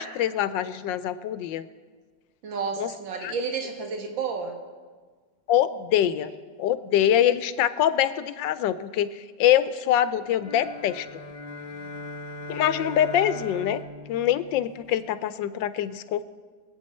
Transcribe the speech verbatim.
três lavagens nasal por dia. Nossa Nossa. senhora, e ele deixa fazer de boa? Odeia, odeia e ele está coberto de razão, porque eu sou adulta e eu detesto. Imagina um bebezinho, né? Que nem entende porque ele está passando por aquele desconforto.